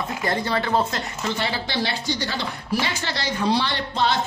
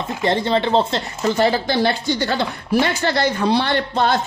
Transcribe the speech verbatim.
काफी प्यारी geometry box है। चलो साइड रखते हैं, नेक्स्ट चीज दिखा दो। नेक्स्ट है गाइस हमारे पास